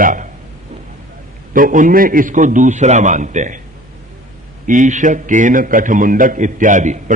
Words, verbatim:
तो उनमें इसको दूसरा मानते हैं। ईश केन कठमुंडक इत्यादि